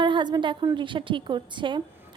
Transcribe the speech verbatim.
আমার হাজব্যান্ড এখন রিক্সা ঠিক করছে।